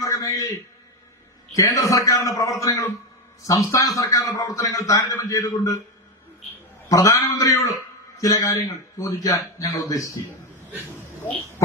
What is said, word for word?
മേഖലയിൽ കേന്ദ്ര സർക്കാരിന്റെ പ്രവർത്തനങ്ങളും സംസ്ഥാന സർക്കാരിന്റെ പ്രവർത്തനങ്ങൾ താരതമ്യം ചെയ്തുകൊണ്ട് പ്രധാനമന്ത്രിയോട് ചില കാര്യങ്ങൾ ചോദിക്കാൻ ഞങ്ങൾ ഉദ്ദേശിച്ചു.